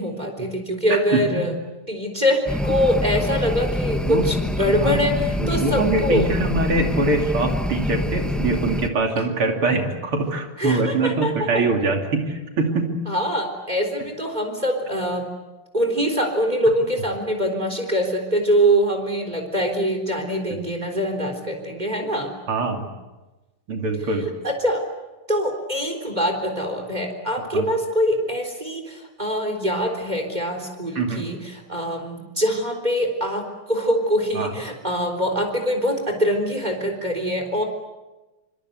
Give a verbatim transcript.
हो पाती थी क्योंकि अगर टीचर को ऐसा लगा कि कुछ गड़बड़ है तो वो वाले सबको टीचर हमारे थोड़े सॉफ्ट टीचर थे कि उनके पास हम कर पाए इसको, वरना तो पिटाई हो जाती। हाँ, ऐसे भी तो हम सब अ, उन्हीं सा उन्हीं लोगों के सामने बदमाशी कर सकते हैं जो हमें लगता है कि जाने देंगे, नज़रअंदाज कर देंगे, है ना? हाँ, बिल्कुल। अच्छा, तो एक बात बताओ अब है, आपके हाँ। पास कोई ऐसी अ, याद है क्या स्कूल हुँ, की हुँ। अ, जहाँ पे आपको कोई हाँ, हाँ। अ, वो आपने कोई बहुत अतरंगी हरकत करी है और